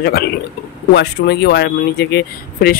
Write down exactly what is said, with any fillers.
ওয়াশরুমে গিয়ে নিজেকে ফ্রেশ